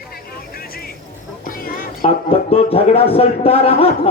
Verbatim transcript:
अब तक तो झगड़ा चलता रहा था,